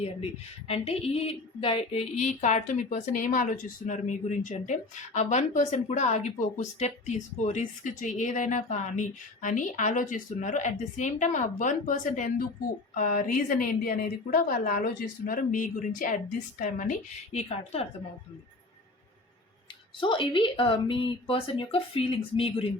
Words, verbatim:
అండి. అంటే ఈ గై ఈ కార్డ్తో మీ పర్సన్ ఏం ఆలోచిస్తున్నారు మీ గురించి అంటే, ఆ వన్ పర్సన్ కూడా ఆగిపోకు, స్టెప్ తీసుకో, రిస్క్ చేయి, ఏదైనా కానీ అని ఆలోచిస్తున్నారు. అట్ ది సేమ్ టైం ఆ వన్ పర్సెంట్ ఎందుకు, రీజన్ ఏంటి అనేది కూడా వాళ్ళు ఆలోచిస్తున్నారు మీ గురించి అట్ దిస్ టైం అని ఈ కార్డ్తో అర్థమవుతుంది. సో ఇవి మీ పర్సన్ యొక్క ఫీలింగ్స్ మీ గురించి.